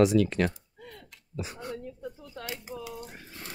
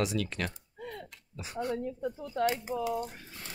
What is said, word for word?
zniknie. Ale nie chcę tutaj, bo